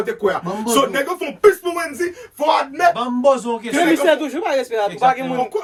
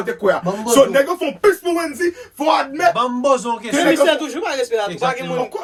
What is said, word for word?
So, nègres font plus pour Wendy, faut admettre. Que nègres toujours pas respecter.